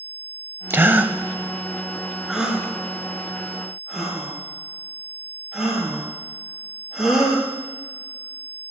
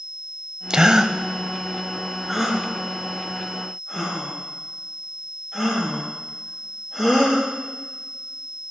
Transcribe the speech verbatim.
(no speech)